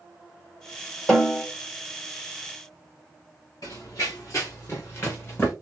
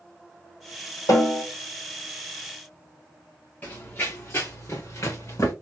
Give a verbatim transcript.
(no speech)